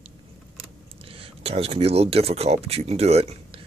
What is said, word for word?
Times can be a little difficult, but you can do it.